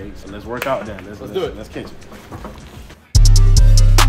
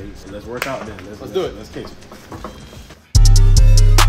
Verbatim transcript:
So let's work out then. Let's, let's, let's do it. Let's kick it.